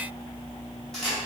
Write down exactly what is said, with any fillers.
(no speech)